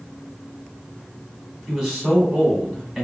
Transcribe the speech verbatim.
He was so old, and